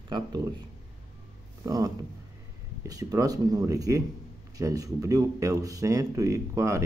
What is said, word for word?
quatorze. Pronto. Esse próximo número aqui, já descobriu, é o cento e quarenta.